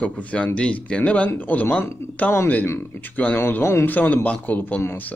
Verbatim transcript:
dokuz falan dediklerinde ben o zaman tamam dedim. Çünkü hani o zaman umursamadım banka olup olmaması.